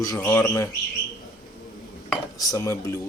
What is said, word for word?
Дуже гарне саме блюдо.